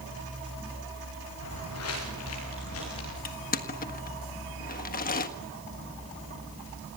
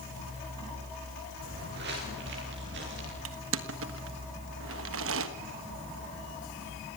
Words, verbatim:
(no speech)